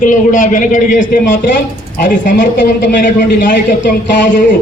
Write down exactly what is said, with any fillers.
కూడా వెనకడుగేస్తే మాత్రం అది సమర్థవంతమైనటువంటి నాయకత్వం కాదు.